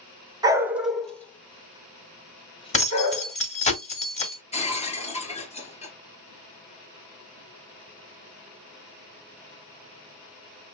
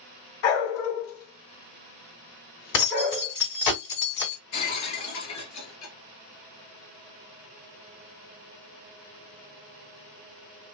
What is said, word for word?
(no speech)